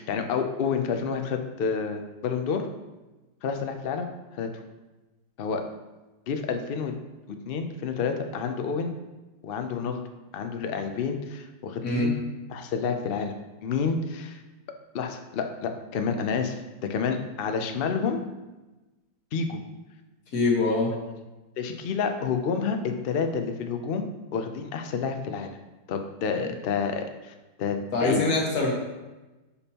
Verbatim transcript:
يعني او اوين في ألفين وواحد خد آه، بالون دور، خد احسن لاعب في العالم، خدته. هو جه في ألفين واثنين ألفين وثلاثة عنده اوين وعنده رونالدو، عنده لاعبين واخدين امم. احسن لاعب في العالم. مين؟ لحظه، لا لا كمان انا اسف، ده كمان على شمالهم فيجو. فيجو اه. تشكيله هجومها الثلاثه اللي في الهجوم واخدين احسن لاعب في العالم. طب ده ده ده ده ايه؟ فعايزين اكتر.